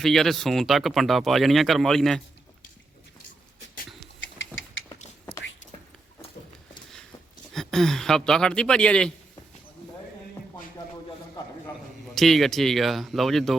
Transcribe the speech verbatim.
ਠੀਕ ਆ ਤੇ ਸੌਣ ਤੱਕ ਪੰਡਾ ਪਾ ਜਾਣੀਆਂ ਕਰਮ ਵਾਲੀ ਨੇ। ਹਫ਼ਤਾ ਖੜਦੀ ਭਾਜੀ ਅਜੇ? ਠੀਕ ਆ ਠੀਕ ਆ। ਲਓ ਜੀ ਦੋ